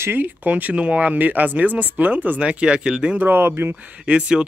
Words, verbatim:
continuam as mesmas plantas, né, que é aquele Dendrobium, esse outro